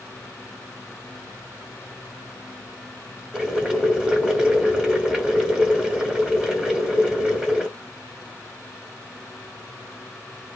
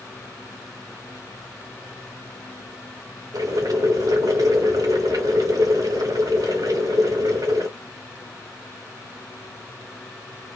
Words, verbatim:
(no speech)